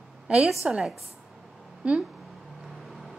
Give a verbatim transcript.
É isso, Alex? Hum?